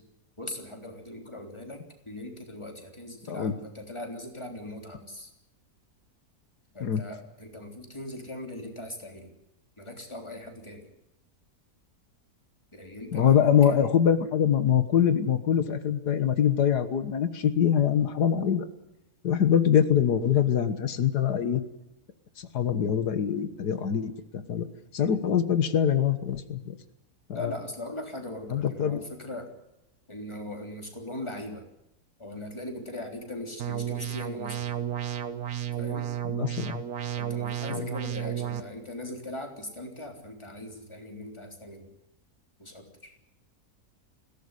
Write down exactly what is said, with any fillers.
بص الحاجة الوحيدة اللي ممكن أقولها لك إن أنت دلوقتي هتنزل اقول. تلعب، أنت هتلعب نازل تلعب للمتعة بس. فأنت مم. أنت المفروض تنزل تعمل اللي أنت عايز تعمله، مالكش دعوة بأي حد تاني، لأن أنت ما هو بقى، ما هو ممكن. خد بالك من حاجه، ما ما هو كل ما هو كله في الاخر بتضيع- لما تيجي تضيع جول مالكش فيها يا عم، حرام عليك بقى. الواحد برضه بياخد الموضوع ده بزعل، تحس ان انت بقى ايه، صحابك بيقعدوا بقى يتريقوا عليك وبتاع، فبقى- سألوه خلاص بقى مش لاعب يا جماعه، خلاص بقى خلاص. لا لا، أصل أقول لك حاجة برضه، فانت يعني هو اختار. الفكرة إنه إن مش كلهم لعيبة، هو اللي هتلاقي بيتريق عليك ده مش مش كريستيانو مثلا، فاهم؟ مثلا. فأنت ما فيش حاجة زي كده ما تضايقكش، أنت أنت نازل تلعب تستمتع، فأنت عايز تعمل اللي أنت عايز تعمله مش أكتر.